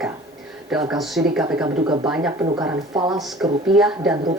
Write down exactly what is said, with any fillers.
Dalam kasus ini K P K menduga banyak penukaran falas ke rupiah dan rupiah